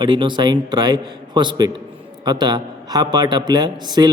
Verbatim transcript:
अडिनोसाइन triphosphate. आता हा part आपल्या सेल